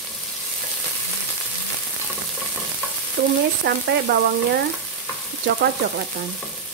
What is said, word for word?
Tumis sampai bawangnya coklat-coklatan.